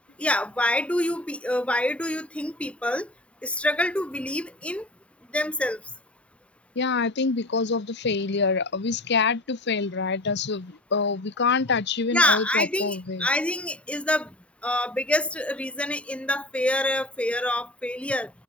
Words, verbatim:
Yeah, why do you be, uh, why do you think people struggle to believe in themselves? Yeah, I think because of the failure, uh, we scared to fail, right? Uh, So uh, we can't achieve in Yeah, all I proper think way. I think is the uh, biggest reason in the fear uh, fear of failure.